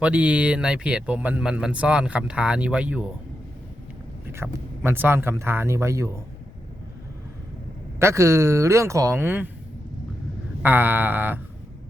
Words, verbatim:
พอดีในเพจผมมันมันมันซ่อนคำท้านี้ไว้อยู่นะครับมันซ่อนคำท้านี้ไว้อยู่ก็คือเรื่องของอ่า